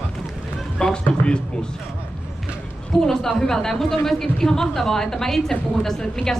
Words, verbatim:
kaksikymmentäviisi plus. Kuulostaa hyvältä ja musta on myöskin ihan mahtavaa, että mä itse puhun tässä, että mikä